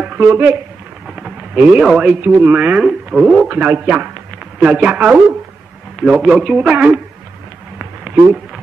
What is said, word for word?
luôn biết ý ơi chuồn mán ố nào chặt nào chặt ấu lột vô chú ta ăn chú